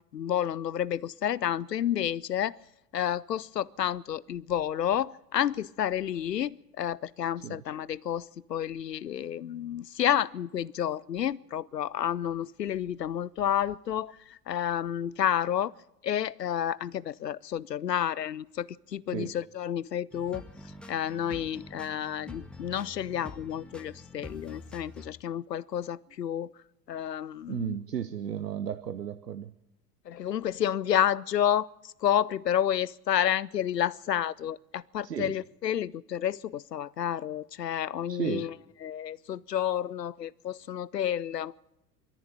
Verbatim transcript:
un volo non dovrebbe costare tanto, e invece eh, costò tanto il volo, anche stare lì, eh, perché Sì. Amsterdam ha dei costi poi lì, ehm, sia in quei giorni, proprio hanno uno stile di vita molto alto, ehm, caro, e eh, anche per soggiornare. Non so che tipo di Sì. soggiorni fai tu, eh, noi eh, non scegliamo molto gli ostelli, onestamente, cerchiamo un qualcosa più... ehm, Mm, sì, sì, sì, no, d'accordo, d'accordo. perché comunque sia un viaggio, scopri, però vuoi stare anche rilassato. E a parte Sì, gli ostelli, tutto il resto costava caro, cioè sì, ogni sì. eh, soggiorno che fosse un hotel.